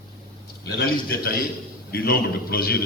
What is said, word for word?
L'analyse détaillée du nombre de projets